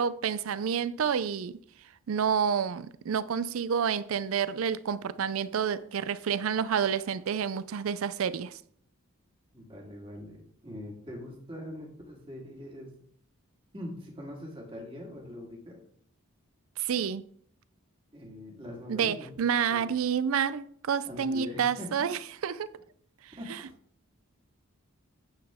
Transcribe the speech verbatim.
pensamiento y no, no consigo entender el comportamiento de- que reflejan los adolescentes en muchas de esas series. Vale, vale. Eh, ¿te gustan estas series? Si conoces a Thalía o la ubicas, Sí, eh, las novelas de de... de- Marimar Costeñita Ándale. soy.